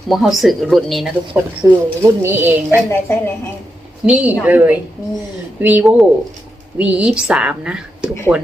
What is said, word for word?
เมื่อเขาซื้อรุ่นนี้นะทุกคนคือรุ่นนี้เองนะใช่เลยใช่เลยให้นี่เลย vivo วี ยี่สิบสามนะทุกคน